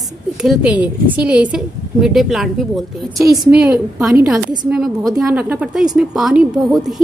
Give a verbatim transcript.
खिलते हैं, इसीलिए इसे मिड डे प्लांट भी बोलते हैं। अच्छा, इसमें पानी डालते समय हमें बहुत ध्यान रखना पड़ता है। इसमें पानी बहुत ही